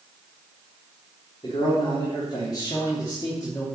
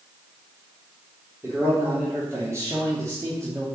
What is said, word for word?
The girl nodded her face, showing distinct no